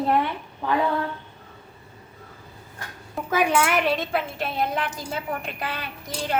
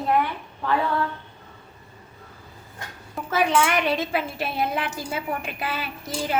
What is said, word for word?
பழம் குக்கரில் ரெடி பண்ணிட்டேன், எல்லாத்தையுமே போட்டிருக்கேன். கீரை,